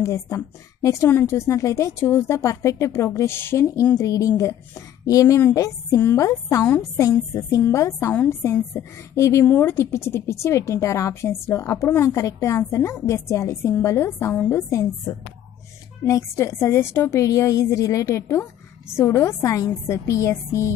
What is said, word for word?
చేస్తాం. నెక్స్ట్ మనం చూసినట్లయితే choose the perfect progression in reading. ఏమేమంటే symbol, sound, sense. Symbol, sound, sense ఇవి మూడు తిప్పించి తిప్పించి పెట్టింటారు ఆప్షన్స్లో. అప్పుడు మనం కరెక్ట్ ఆన్సర్ను గెస్ చేయాలి. Symbol, sound, sense. Next సజెస్టోపీడియా is related to pseudo science, PSC.